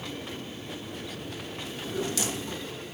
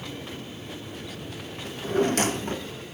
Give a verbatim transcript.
(no speech)